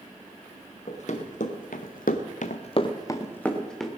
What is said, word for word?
(no speech)